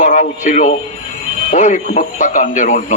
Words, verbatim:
করাও ছিল ওই হত্যাকাণ্ডের অন্য